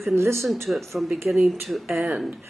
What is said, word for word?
You can listen to it from beginning to end.